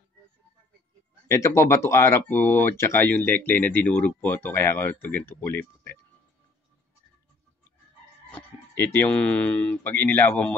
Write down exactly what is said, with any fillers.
Ito po, bato ara po, tsaka yung leklay na dinurog po ito. Kaya ko ito ganito kulay puti. Ito yung pag inilawan mo